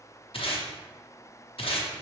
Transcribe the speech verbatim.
(no speech)